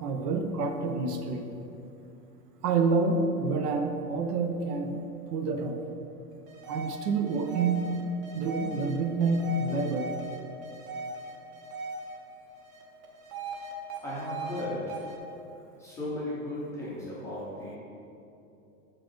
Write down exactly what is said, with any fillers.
a well-crafted mystery. I love when an author can pull that off. I'm still walking through the Midnight Library. I have heard so many good things about the